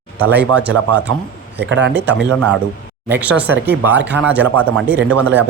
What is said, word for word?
తలైవా జలపాతం ఎక్కడ అండి? తమిళనాడు. నెక్స్ట్ వచ్చేసరికి బార్ఖానా జలపాతం అండి, రెండు వందల యాభై